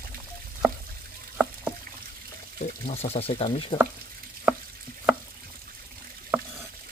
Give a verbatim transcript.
Oke, masa selesai kami juga.